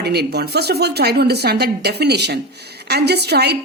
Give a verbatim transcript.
coordinate bond. First of all, try to understand that definition and just try